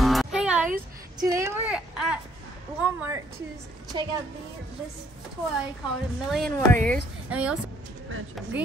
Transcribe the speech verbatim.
Hey guys, today we're at Walmart to check out the, this toy called Million Warriors, and we also